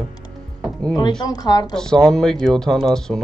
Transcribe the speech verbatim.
Ունեցամ քարտը։ քսանմեկ յոթանասուն